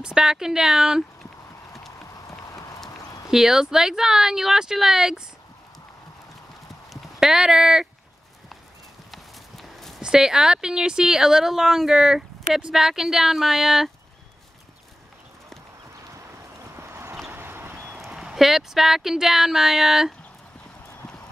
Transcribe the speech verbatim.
Backing down. Heels, legs on. You lost your legs. Better. Stay up in your seat a little longer. Hips backing down, Maya. Hips backing down, Maya.